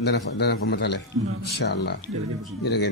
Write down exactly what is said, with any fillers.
dana fa dana fa matale incha allah jërëjëf